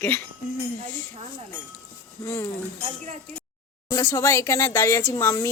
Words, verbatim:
আজকে। আমরা সবাই এখানে দাঁড়িয়ে আছি, মাম্মি